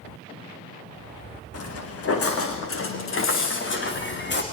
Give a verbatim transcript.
(no speech)